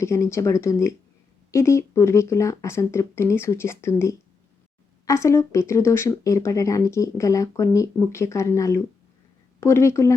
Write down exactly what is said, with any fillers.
పరిగణించబడుతుంది. ఇది పూర్వీకుల అసంతృప్తిని సూచిస్తుంది. అసలు పితృదోషం ఏర్పడడానికి గల కొన్ని ముఖ్య కారణాలు. పూర్వీకుల